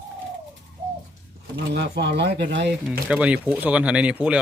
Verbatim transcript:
นั่งงาฟ้าร้ายก็ได้ก็วันนี้ผู้โซกันหันในนี้ผู้แล้ว